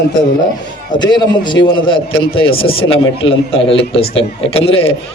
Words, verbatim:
ಅಂತಾರಲ್ಲ ಅದೇ ನಮ್ಮ ಜೀವನದ ಅತ್ಯಂತ ಯಶಸ್ಸಿನ ಮೆಟ್ಟಿಲು ಅಂತ ಹೇಳಲಿಕ್ಕೆ ಬಯಸ್ತೇನೆ. ಯಾಕಂದರೆ